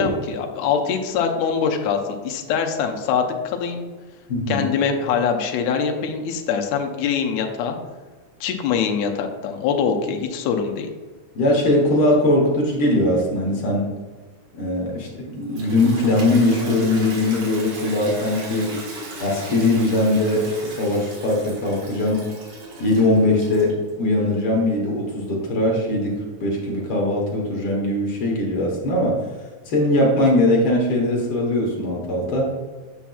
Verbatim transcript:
ki altı yedi saat bomboş kalsın. İstersem sadık kalayım, kendime hala bir şeyler yapayım. İstersem gireyim yatağa, çıkmayayım yataktan. O da okey, hiç sorun değil. Ya şey kulağa korkutucu geliyor aslında. Hani sen e, işte gün planlı yaşıyorsun, böyle bazen bir askeri düzenle sabah saatte kalkacağım. yedi on beşte uyanacağım, yedi otuzda tıraş, yedi kırk beş gibi kahvaltıya oturacağım gibi bir şey geliyor aslında ama senin yapman gereken şeyleri sıralıyorsun alt alta.